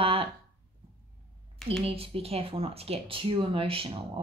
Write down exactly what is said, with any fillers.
But you need to be careful not to get too emotional.